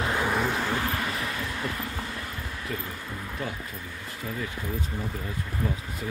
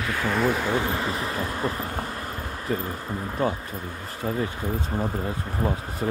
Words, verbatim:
Terve commentatori, šta reći, kad recimo nabrali smo hrvatsko